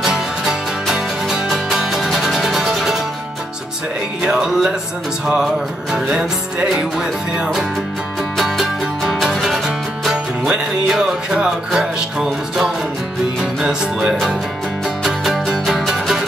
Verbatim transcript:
So take your lessons hard and stay with him. And when your car crash comes, don't be misled.